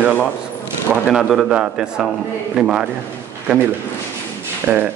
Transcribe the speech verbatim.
Lopes, coordenadora da atenção primária. Camila, é,